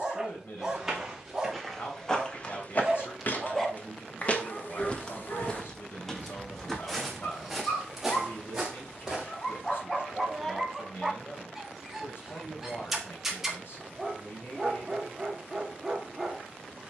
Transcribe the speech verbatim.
Credit admitted out now we have certain file we can consider wire operators within the zone of the power file. Will be listed with water out from the end. There's plenty of water, thank goodness. We need